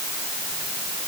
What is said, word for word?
(no speech)